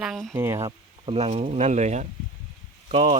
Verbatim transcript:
นี่ครับกำลังนั่นเลยฮะก็